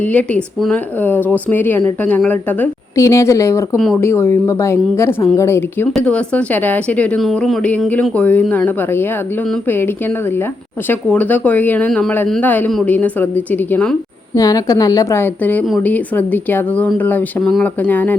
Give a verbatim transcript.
വലിയ ടീസ്പൂണ് റോസ്മേരിയാണ് കേട്ടോ ഞങ്ങളിട്ടത്. ടീനേജ് അല്ലേ, ഇവർക്ക് മുടി കൊഴിയുമ്പോൾ ഭയങ്കര സങ്കടമായിരിക്കും. ഒരു ദിവസം ശരാശരി ഒരു നൂറ് മുടിയെങ്കിലും കൊഴിയുമെന്നാണ് പറയുക. അതിലൊന്നും പേടിക്കേണ്ടതില്ല. പക്ഷെ കൂടുതൽ കൊഴിയുകയാണെങ്കിൽ നമ്മൾ എന്തായാലും മുടീനെ ശ്രദ്ധിച്ചിരിക്കണം. ഞാനൊക്കെ നല്ല പ്രായത്തിൽ മുടി ശ്രദ്ധിക്കാത്തത് കൊണ്ടുള്ള വിഷമങ്ങളൊക്കെ ഞാൻ